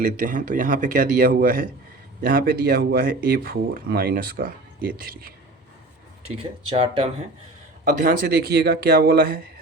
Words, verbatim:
लेते हैं तो यहाँ पे क्या दिया हुआ है, यहाँ पे दिया हुआ है ए फोर माइनस का ए थ्री। ठीक है, चार टर्म है। अब ध्यान से देखिएगा क्या बोला है,